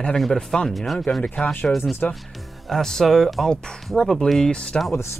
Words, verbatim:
having a bit of fun, you know, going to car shows and stuff. Uh, so I'll probably start with a